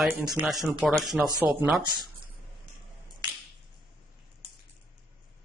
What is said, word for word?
International production of soap nuts.